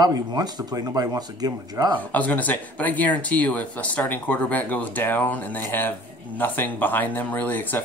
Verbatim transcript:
Probably wants to play. Nobody wants to give him a job. I was going to say, but I guarantee you if a starting quarterback goes down and they have nothing behind them really except